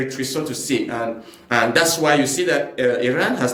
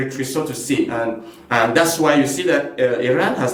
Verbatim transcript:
electricity to see, and and that's why you see that uh, Iran has